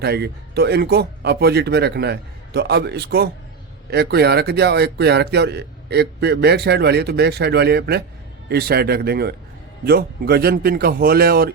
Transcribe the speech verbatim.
उठाएगी, तो इनको अपोजिट में रखना है। तो अब इसको एक को यहाँ रख दिया और एक को यहाँ रख दिया, और एक बैक साइड वाली है तो बैक साइड वाली अपने इस साइड रख देंगे। जो गजन पिन का होल है और